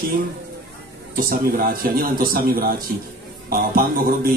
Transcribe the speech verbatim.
To sa mi vráti a nielen to sa mi vráti. Pán Boh robí